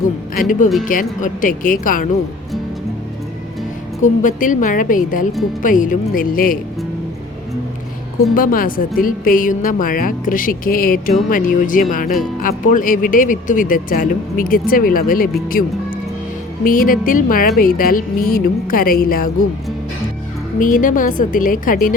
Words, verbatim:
അനുഭവിക്കാൻ ഒറ്റയ്ക്കേ കാണൂ. കുംഭത്തിൽ മഴ പെയ്താൽ കുപ്പയിലും നെല്ല്. കുംഭമാസത്തിൽ പെയ്യുന്ന മഴ കൃഷിക്ക് ഏറ്റവും അനുയോജ്യമാണ്. അപ്പോൾ എവിടെ വിത്തു വിതച്ചാലും മികച്ച വിളവ് ലഭിക്കും. മീനത്തിൽ മഴ പെയ്താൽ മീനും കരയിലാകും. മീനമാസത്തിലെ കഠിന